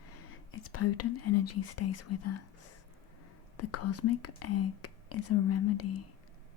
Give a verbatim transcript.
Its potent energy stays with us. The cosmic egg is a remedy